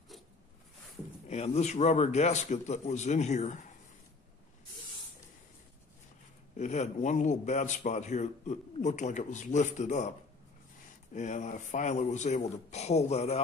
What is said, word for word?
And this rubber gasket that was in here, it had one little bad spot here that looked like it was lifted up. And I finally was able to pull that out.